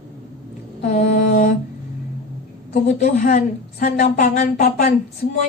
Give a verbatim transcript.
uh, kebutuhan sandang pangan papan, semua